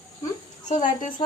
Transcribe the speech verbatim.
Hmm? So that is